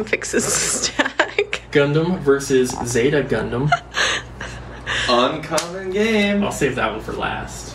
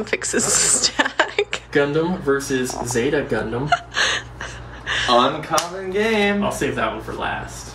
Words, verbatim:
fixes the stack. Gundam versus Zeta Gundam. Uncommon game. I'll save that one for last.